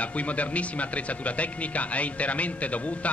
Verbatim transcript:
la cui modernissima attrezzatura tecnica è interamente dovuta